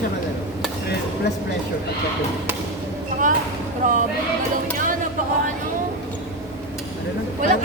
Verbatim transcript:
Saka lang, plus pleasure at saka. Saka, grabe, galaw niya, napaka ano. Ano lang? Wala